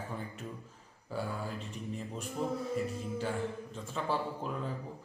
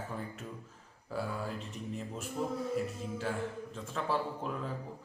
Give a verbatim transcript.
এখন একটু এডিটিং নিয়ে বসবো, এডিটিংটা যতটা পারবো করে রাখবো।